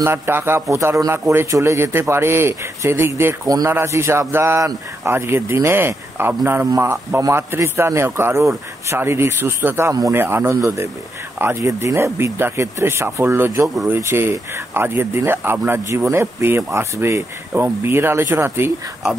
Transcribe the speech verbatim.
আপনার টাকা প্রতারণা করে চলে যেতে পারে, সেদিক দিয়ে কন্যা রাশি সাবধান। আজকের দিনে আপনার মা বা মাতৃস্থানীয় কারোর শারীরিক সুস্থতা মনে আনন্দ দেবে। আজকের দিনে বিদ্যাক্ষেত্রে সাফল্য যোগ রয়েছে। আজকের দিনে আপনার জীবনে প্রেম আসবে এবং বিয়ের আলোচনাতেই